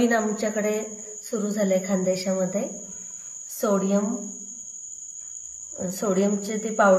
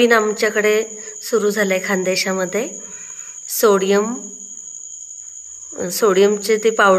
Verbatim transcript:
आमच्याकडे सुरू झाले खानदेशामध्ये सोडियम सोडियमचे ते पावडर